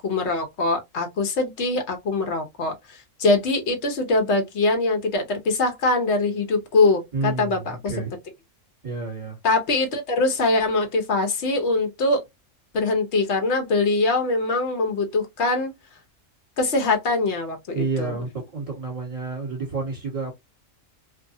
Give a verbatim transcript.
aku merokok, aku sedih, aku merokok. Jadi itu sudah bagian yang tidak terpisahkan dari hidupku, kata Hmm, bapakku oke. seperti itu. Ya, ya. Tapi itu terus saya motivasi untuk berhenti karena beliau memang membutuhkan kesehatannya waktu Iya, itu. untuk untuk namanya udah divonis juga